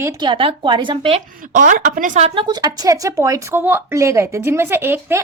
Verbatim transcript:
किया था क्वारिज्म पे और अपने साथ ना कुछ अच्छे अच्छे पॉइंट्स को वो ले गए थे, जिनमें से एक थे